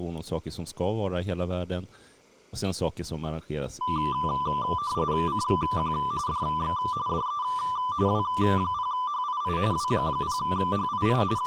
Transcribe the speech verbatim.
och saker som ska vara i hela världen. Och sen saker som arrangeras i London och så då, i Storbritannien i största allmänhet och så. Och jag, eh, jag älskar Alice, men det, men det är Alice